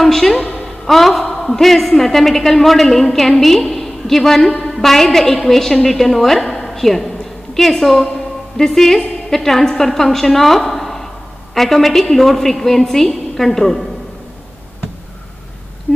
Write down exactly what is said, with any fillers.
function of this mathematical modeling can be given by the equation written over here. Okay, so this is the transfer function of automatic load frequency control.